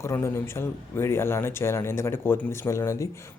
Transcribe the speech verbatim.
ఒక రెండు నిమిషాలు వేడి అలానే చేయాలండి, ఎందుకంటే కొత్తిమీర స్మెల్ అనేది